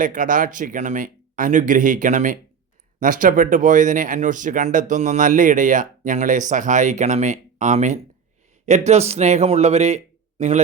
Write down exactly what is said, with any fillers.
കടാക്ഷിക്കണമേ, അനുഗ്രഹിക്കണമേ. നഷ്ടപ്പെട്ടു പോയതിനെ അന്വേഷിച്ച് കണ്ടെത്തുന്ന നല്ല ഇടയ ഞങ്ങളെ സഹായിക്കണമേ. ആമേൻ. ഏറ്റവും സ്നേഹമുള്ളവരെ, നിങ്ങൾ